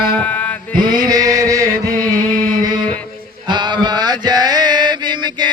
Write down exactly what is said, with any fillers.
धीरे रे धीरे आवाज